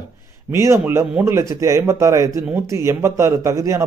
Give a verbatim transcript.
மீதமுள்ள மூன்று லட்சத்தி ஐம்பத்தாறாயிரத்தி நூற்றி எண்பத்தாறு தகுதியான